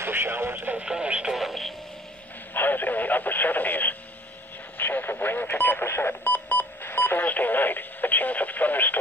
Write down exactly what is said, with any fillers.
for showers and thunderstorms. Highs in the upper seventies. Chance of rain fifty percent. Thursday night, a chance of thunderstorms.